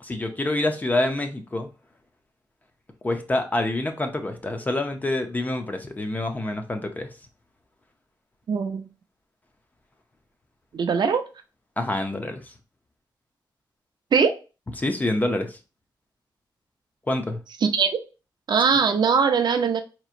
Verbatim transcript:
Si yo quiero ir a Ciudad de México, cuesta, adivina cuánto cuesta. Solamente dime un precio, dime más o menos cuánto crees. Mm, ¿El dólar? Ajá, en dólares. ¿Sí? Sí, sí, en dólares. ¿Cuánto? ¿Cien? Ah, no, no, no, no, no.